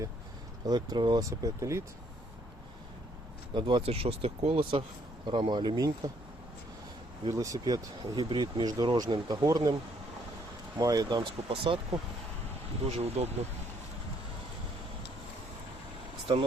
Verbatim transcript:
Електровелосипед Еліт на двадцять шостих колесах, рама алюмінька. Велосипед гібрид між дорожним та горним. Має дамську посадку, дуже удобно.